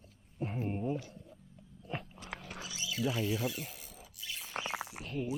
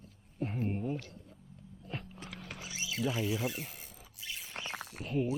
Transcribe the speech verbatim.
ใหญ่ครับโอ้โห